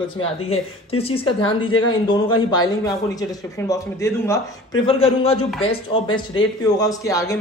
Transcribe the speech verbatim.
में आती है, तो इस चीज का ध्यान दीजिएगा। इन दोनों का ही बाय लिंक मैं आपको नीचे डिस्क्रिप्शन बॉक्स में दे दूंगा। प्रेफर करूंगा जो बेस्ट और बेस्ट रेट पे होगा उसके आगे